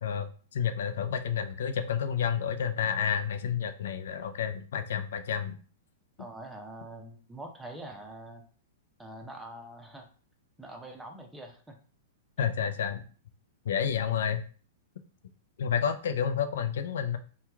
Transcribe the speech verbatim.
Ờ, sinh nhật là thưởng ba trăm nghìn, cứ chụp căn cước công dân gửi cho người ta, à này sinh nhật này là ok, ba trăm ba trăm. Rồi hả, mốt thấy hả, à, nợ nợ vay nóng này kia. À, trời trời, dễ gì ông ơi, nhưng mà phải có cái kiểu mình phải có bằng chứng mình